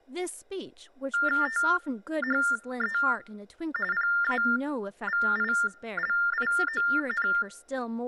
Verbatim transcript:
This speech, which would have softened good Missus Lynde's heart in a twinkling, had no effect on Missus Barry, except to irritate her still more.